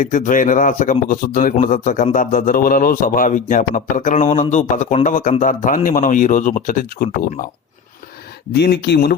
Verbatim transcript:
వ్యక్తిద్వయ నిరాసకంబకు శుద్ధ గుణతత్వ కందార్థ దరువులలో సభా విజ్ఞాపన ప్రకరణమునందు పదకొండవ కందార్థాన్ని మనం ఈరోజు ముచ్చటించుకుంటూ ఉన్నాం. దీనికి మును